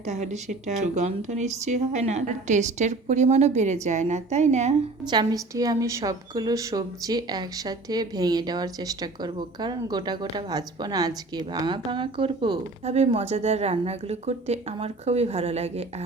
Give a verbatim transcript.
তাহলে সেটা গন্ধ নিশ্চয়ই হয় না, টেস্টের পরিমাণও বেড়ে যায় না, তাই না? চামচ দিয়ে আমি সবগুলো সবজি একসাথে ভেঙে দেওয়ার চেষ্টা করব, কারণ গোটা গোটা ভাজবো না, আজকে ভাঙা ভাঙা করব। তবে মজাদার রান্নাগুলো করতে আমার খুবই ভালো লাগে।